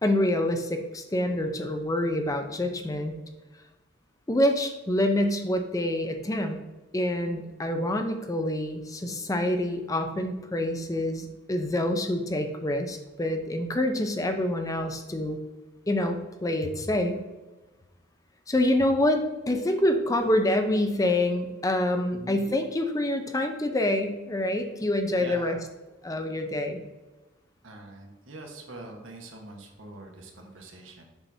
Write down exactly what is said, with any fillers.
unrealistic standards or worry about judgment, which limits what they attempt. And ironically, society often praises those who take risks, but encourages everyone else to, you know, play it safe. So, you know what? I think we've covered everything. Um, I thank you for your time today. All right. You enjoy the Yeah. rest of your day. All right. Yes, well, thank you so much for this conversation.